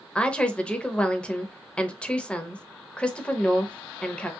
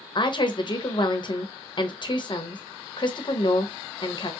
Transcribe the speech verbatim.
I chose the Duke of Wellington and two sons, Christopher North and Captain